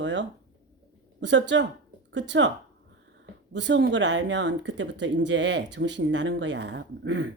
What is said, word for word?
무서워요? 무섭죠? 그쵸? 무서운 걸 알면 그때부터 이제 정신이 나는 거야.